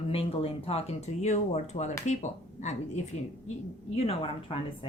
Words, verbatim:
mingling, talking to you or to other people. If you, you, you know what I'm trying to say.